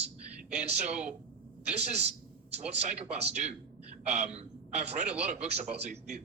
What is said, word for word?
And so this is what psychopaths do. Um, I've read a lot of books about the, the,